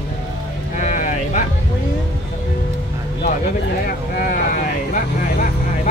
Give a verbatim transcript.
Hai, ba. Rồi, cái gì đấy ạ? Hai, ba, hai, ba, hai, ba.